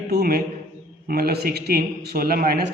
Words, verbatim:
to में मतलब sixteen सोलह माइनस